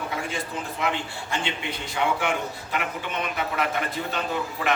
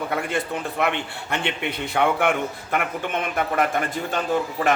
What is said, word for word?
కలగజేస్తూ ఉండే స్వామి అని చెప్పేసి షావుకారు తన కుటుంబం అంతా కూడా తన జీవితాంతం వరకు కూడా